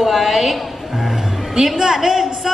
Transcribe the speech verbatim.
สวยยิ้มด้วยหนึ่ง